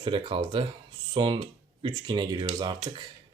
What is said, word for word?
süre kaldı. Son üç güne giriyoruz artık.